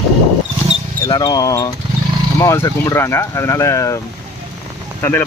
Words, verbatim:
எல்லோரும் அமாவாசை கும்பிடுறாங்க. அதனால் சந்தையில்